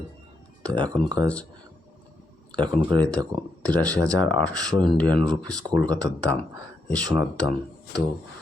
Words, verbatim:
তো এখনকার এখনকার এই দেখো তিরাশি হাজার আটশো ইন্ডিয়ান রুপিস কলকাতার দাম এই সোনার দাম। তো